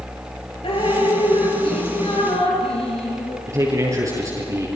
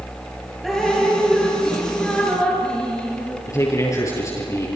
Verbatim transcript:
Take an interest just to be